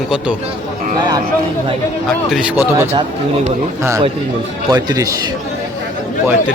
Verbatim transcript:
কত? আটত্রিশ। কত বলছে? হ্যাঁ পঁয়ত্রিশ। পঁয়ত্রিশ